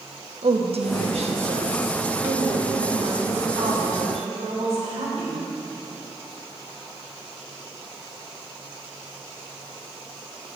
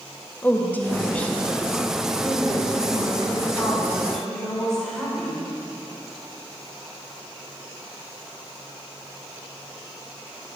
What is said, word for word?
Oddio.